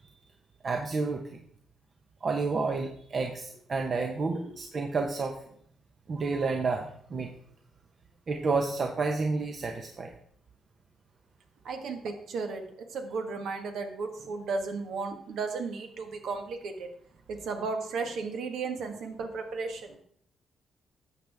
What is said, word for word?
Absolutely. Olive oil, eggs, and a good sprinkles of dill and uh, meat. It was surprisingly satisfying. I can picture it. It's a good reminder that good food doesn't want doesn't need to be complicated. It's about fresh ingredients and simple preparation.